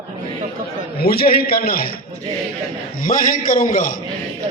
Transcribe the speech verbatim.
मुझे ही करना है, मैं ही करूँगा।